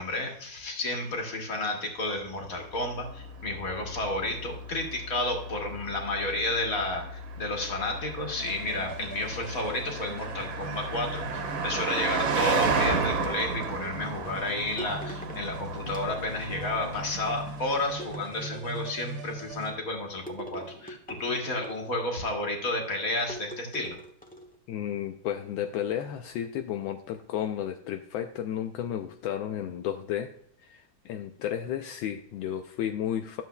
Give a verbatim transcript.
hombre, siempre fui fanático del Mortal Kombat, mi juego favorito, criticado por la mayoría de, la, de los fanáticos. Sí, mira, el mío fue el favorito, fue el Mortal Kombat cuatro. Eso era llegar todos los días del colegio y ponerme a jugar ahí en la, en la computadora apenas llegaba. Pasaba horas jugando ese juego, siempre fui fanático del Mortal Kombat cuatro. ¿Tú tuviste algún juego favorito de peleas de este estilo? Mm, pues de peleas así tipo Mortal Kombat, de Street Fighter nunca me gustaron en dos D. En tres D sí, yo fui muy fa-